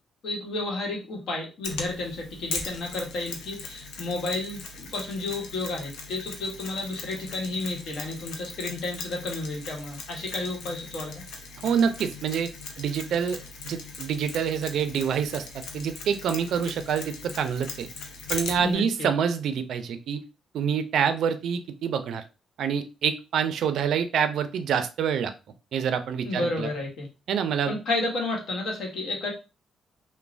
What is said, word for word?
एक व्यावहारिक उपाय विद्यार्थ्यांसाठी, की जे त्यांना करता येईल, की मोबाईलपासून जे उपयोग आहेत, तेच उपयोग तुम्हाला दुसऱ्या ठिकाणीही मिळतील आणि तुमचा स्क्रीन टाईमसुद्धा कमी होईल त्यामुळं. असे काही उपाय सुचवाल का? हो, नक्कीच. म्हणजे डिजिटल जे डिजिटल हे सगळे डिव्हाइस असतात, ते जितके कमी करू शकाल तितकं चांगलंच आहे. पण त्याआधी नक्कीच. समज दिली पाहिजे, की तुम्ही टॅबवरती किती बघणार आणि एक पान शोधायलाही टॅबवरती जास्त वेळ लागतो. हे जर आपण विचार केला बरोबर तर. आहे की. आहे ना, मला पण फायदा पण वाटतो ना तसा, की एका